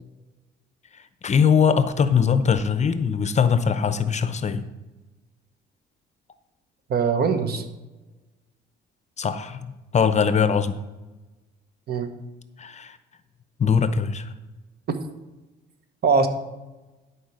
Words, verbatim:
إيه هو أكتر نظام تشغيل اللي بيستخدم في الحواسيب الشخصية؟ آه ويندوز. صح. هو الغالبية العظمى. مم. دورك يا باشا. خلاص.